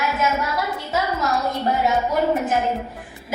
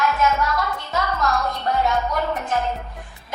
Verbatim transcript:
Ajar banget kita mau ibadah pun mencari